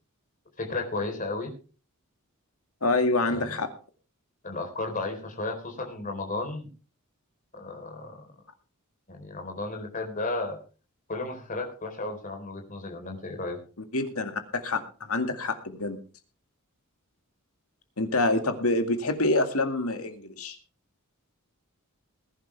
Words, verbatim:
فكرة كويسة قوي. ايوه عندك حق. الأفكار ضعيفة شوية خصوصا رمضان. آه، يعني رمضان اللي فات ده كل المسلسلات وحشة أوي بصراحة من وجهة نظري، ولا أنت إيه رأيك؟ جدا عندك حق، عندك حق بجد. انت طب بتحب ايه افلام انجليش؟